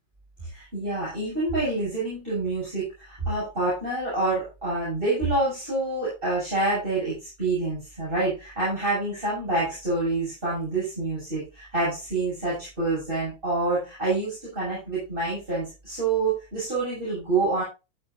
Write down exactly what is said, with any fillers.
Yeah, even by listening to music, a partner or uh, they will also uh, share their experience, right? I'm having some backstories from this music. I've seen such person, or I used to connect with my friends. So the story will go on